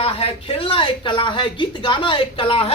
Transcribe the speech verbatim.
है, खेलना एक कला है, गीत गाना एक कला है।